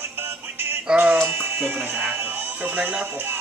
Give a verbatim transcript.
Um, to open like an apple. To open like an apple.